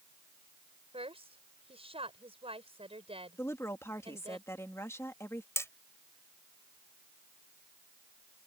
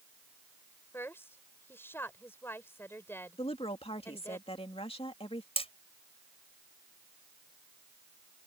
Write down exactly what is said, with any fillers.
First, he shot his wife, said her dead. The Liberal Party said that in Russia, every...